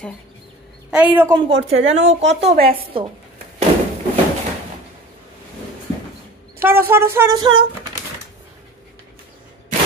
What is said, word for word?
এইরকম করছে যেন ও কত ব্যস্ত। সরো সরো সরো সরো।